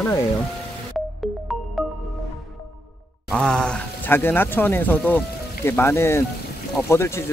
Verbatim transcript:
하나예요. 아, 작은 하천에서도 이렇게 많은 어, 버들치즈